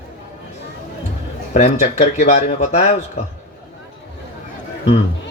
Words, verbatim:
प्रेम चक्कर के बारे में पता है उसका? हम्म